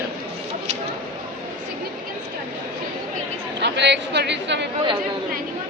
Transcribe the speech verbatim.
आपल्या एक्सपर्टीजचा मी पण